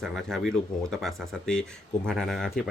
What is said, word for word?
สังฆราชาวิรุโหตปัสสสติกุมภาธนาธิ